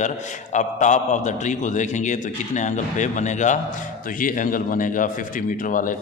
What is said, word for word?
अब top of the tree को देखेंगे तो कितने एंगल पे बनेगा, तो ये एंगल बनेगा फिफ्टी मीटर वाले